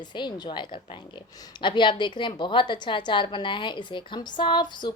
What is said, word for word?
इसे एंजॉय कर पाएंगे। अभी आप देख रहे हैं बहुत अच्छा अचार बना है। इसे हम साफ